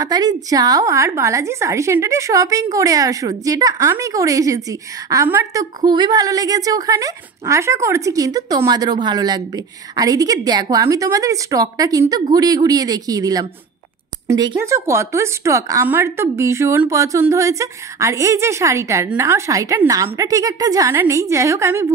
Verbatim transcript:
তাড়াতাড়ি যাও আর বালাজি শাড়ি সেন্টারে শপিং করে আসো, যেটা আমি করে এসেছি। আমার তো খুবই ভালো লেগেছে ওখানে, আশা করছি কিন্তু তোমাদেরও ভালো লাগবে। আর এদিকে দেখো আমি তোমাদের স্টকটা কিন্তু ঘুরিয়ে ঘুরিয়ে দেখিয়ে দিলাম, দেখেছো কত স্টক, আমার তো ভীষণ পছন্দ হয়েছে। আর এই যে শাড়িটার না শাড়িটার নামটা ঠিক একটা জানা নেই, যাই হোক আমি